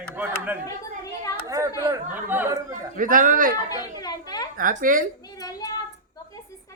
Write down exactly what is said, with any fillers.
విధానం ఆపిల్